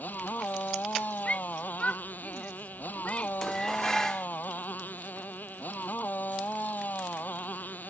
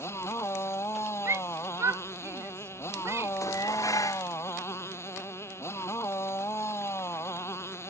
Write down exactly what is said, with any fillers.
(no speech)